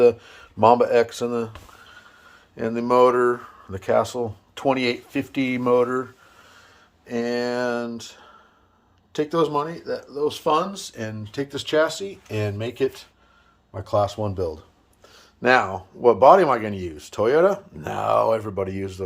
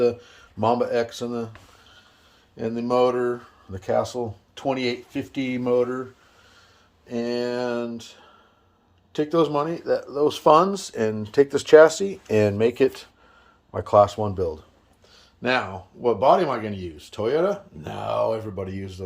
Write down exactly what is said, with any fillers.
The Mamba X and the and the motor, the Castle twenty-eight fifty motor, and take those money, that, those funds, and take this chassis and make it my class one build. Now, what body am I going to use? Toyota? No, everybody uses